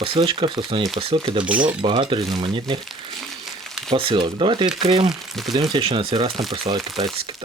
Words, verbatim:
посилочка в основній посилці, де було багато різноманітних посилок. Давайте відкриємо і подивимося, що на цей раз нам прислали китайці з Китаю.